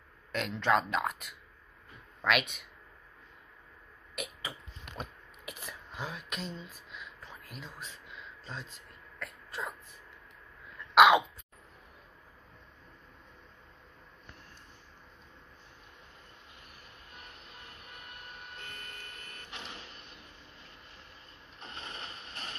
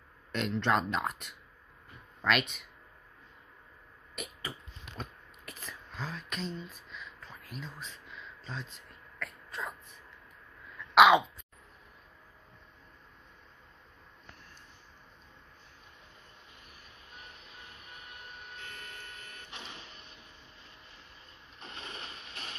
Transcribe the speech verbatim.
in Dreadnought, right? It, what? It's hurricanes, tornadoes, floods, and droughts. Oh!